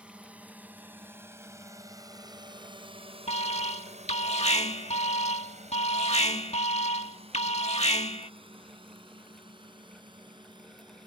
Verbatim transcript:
(no speech)